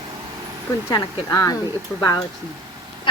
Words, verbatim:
పులి చెనక్కాయలు అది ఇప్పుడు బాగా వచ్చింది.